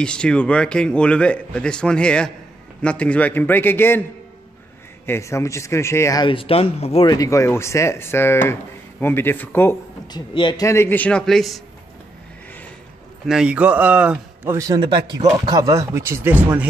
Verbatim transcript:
These two were working, all of it, but this one here, nothing's working. Brake again. Okay, so I'm just going to show you how it's done. I've already got it all set, so it won't be difficult. Yeah, turn the ignition up, please. Now you got, uh, obviously on the back you got a cover, which is this one here.